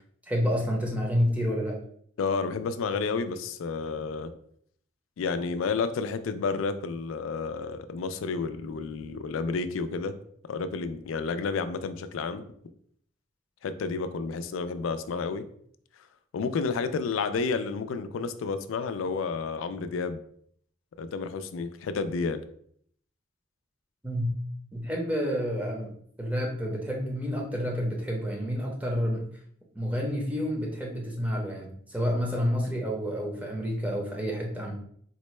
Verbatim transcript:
تحب اصلا تسمع اغاني كتير ولا لا؟ اه انا بحب اسمع اغاني قوي، بس آه، يعني ميال اكتر لحته بقى الراب ال- آه، المصري وال... وال... والامريكي وكده، او الراب اللي يعني الاجنبي عامه بشكل عام. الحته دي بكون بحس ان انا بحب اسمعها قوي. وممكن الحاجات العاديه اللي ممكن كل الناس تبقى تسمعها، اللي هو عمرو دياب، تامر حسني، الحتت دي يعني. مم. بتحب آه، في الراب، بتحب مين اكتر رابر بتحبه؟ يعني مين اكتر مغني فيهم بتحب تسمع له؟ يعني سواء مثلا مصري او او في امريكا او في اي حتة عامة.